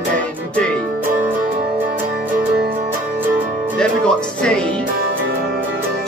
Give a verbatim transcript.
and D. Then we've got C,